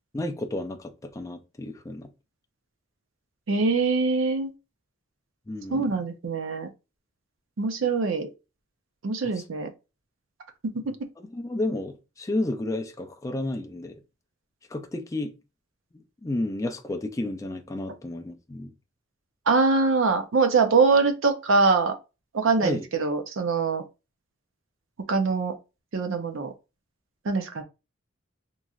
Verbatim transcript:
ないことはなかったかなっていう風な。ええ、うん。そうなんですね。面白い。面白いですね。あれはでも、シューズぐらいしかかからないんで、比較的、うん、安くはできるんじゃないかなと思いますね。ああ、もうじゃあボールとか、わかんないですはい。けど、その、他の必要なもの、何ですか？